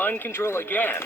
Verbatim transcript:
Mind control again.